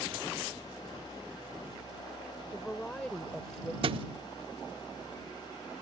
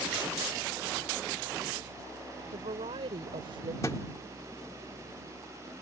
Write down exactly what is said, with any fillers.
The variety of slippery